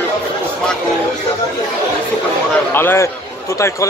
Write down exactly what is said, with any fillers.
w smaku, super morele. Ale tutaj